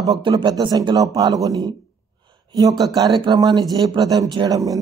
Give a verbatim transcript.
భక్తులు పెద్ద సంఖ్యలో పాల్గొని ఈ యొక్క కార్యక్రమాన్ని జయప్రదం చేయడం